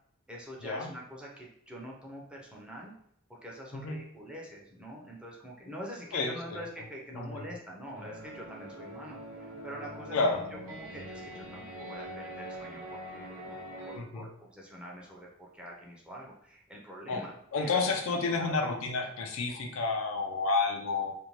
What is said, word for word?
eso ya es Ya. una cosa que yo no tomo personal, porque esas son Ujú. ridiculeces, ¿no? Entonces, como que, no es decir que yo Sí, no, sí, entonces, que, sí. que, que no Ujú. molesta, no, es que yo también soy humano. Pero la cosa es que Claro. yo como que, es que yo tampoco voy a perder el sueño porque, por, por Ujú. obsesionarme sobre por qué alguien hizo algo. El Oh, problema es entonces, ¿tú tienes una rutina específica o algo?